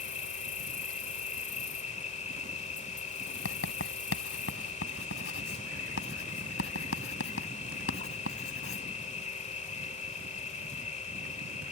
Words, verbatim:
(no speech)